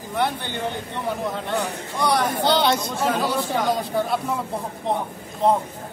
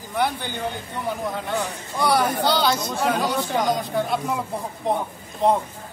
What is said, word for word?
ইমান বেলি হল এতিয়াও মানুহ অহা নাই। নমস্কাৰ নমস্কাৰ আপোনালোক বহক বহক বহক